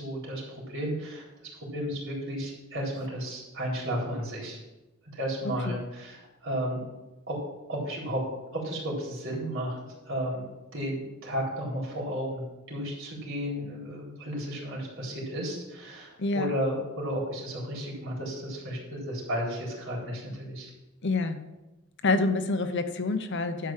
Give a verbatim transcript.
so das Problem. Das Problem ist wirklich erst mal das Einschlafen an sich. Und erst Okay. mal, ähm, ob ob ich überhaupt ob das überhaupt Sinn macht, ähm, den Tag noch mal vor Augen durchzugehen, äh, weil es ja schon alles passiert ist, Ja. oder oder ob ich das auch richtig mache, das das vielleicht das weiß ich jetzt grad nicht natürlich. Ja. Also 'n bisschen Reflexion schadet ja